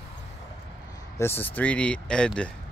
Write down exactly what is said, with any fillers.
This is three D Ed